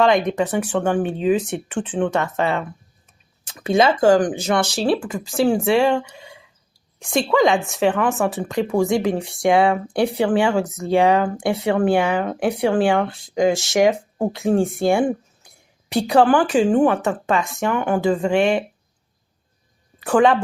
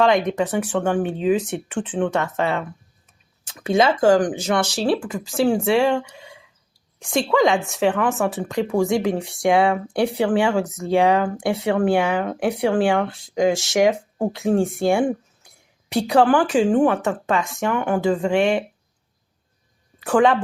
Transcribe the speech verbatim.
parle avec des personnes qui sont dans le milieu, c'est toute une autre affaire. Puis là, comme je vais enchaîner pour que vous puissiez me dire, c'est quoi la différence entre une préposée bénéficiaire, infirmière auxiliaire, infirmière, infirmière euh, chef ou clinicienne? Puis comment que nous, en tant que patients, on devrait collaborer